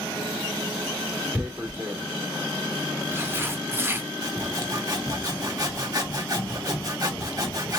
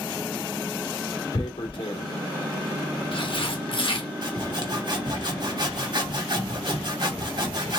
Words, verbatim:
Paper tip.